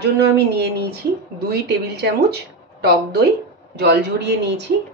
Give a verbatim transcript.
জন্য আমি নিয়ে নিয়েছি দুই টেবিল চামচ টক দই, জল ঝরিয়ে নিয়েছি।